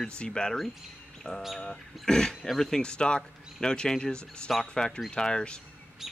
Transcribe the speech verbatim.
C battery. Uh, everything stock, no changes, stock factory tires.